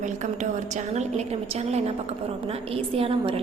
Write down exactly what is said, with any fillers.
Welcome to our channel. இன்றைக்கி நம்ம சேனலில் என்ன பார்க்க போகிறோம் அப்படின்னா ஈஸியான முறையில்